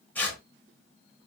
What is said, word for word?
(no speech)